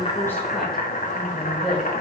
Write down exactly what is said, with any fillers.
First cut, even good.